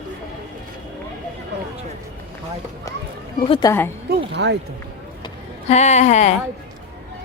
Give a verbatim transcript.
কোথায়? হ্যাঁ হ্যাঁ